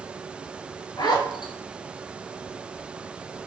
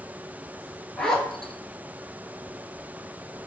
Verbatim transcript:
(no speech)